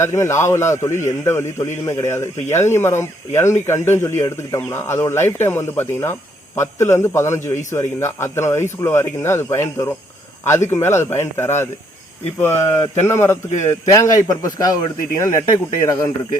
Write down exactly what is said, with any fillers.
எல்லாத்துலேயுமே லாபம் இல்லாத தொழில் எந்த வழி தொழிலுமே கிடையாது. இப்போ இளநீ மரம் இளநீ கண்டுன்னு சொல்லி எடுத்துக்கிட்டோம்னா அதோட லைஃப் டைம் வந்து பார்த்தீங்கன்னா பத்துலேருந்து பதினஞ்சு வயசு வரைக்கும் தான். அத்தனை வயசுக்குள்ள வரைக்கும் தான் அது பயன் தரும். அதுக்கு மேலே அது பயன் தராது. இப்போ தென்னை மரத்துக்கு தேங்காய் பர்பஸ்க்காக எடுத்துக்கிட்டிங்கன்னா நெட்டை குட்டை ரகம் இருக்கு.